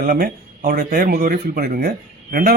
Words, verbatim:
எல்லாமே அவருடைய பெயர் முகவரி ஃபில் பண்ணிடுங்க. ரெண்டாவது